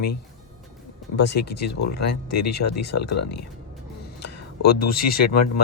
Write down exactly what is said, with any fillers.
मी बस एक ही चीज़ बोल रहे हैं, तेरी शादी साल करानी है। और दूसरी स्टेटमेंट